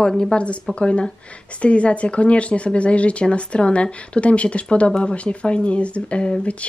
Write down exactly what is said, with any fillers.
ładnie, bardzo spokojna stylizacja. Koniecznie sobie zajrzyjcie na stronę. Tutaj mi się też podoba, właśnie fajnie jest wycięta.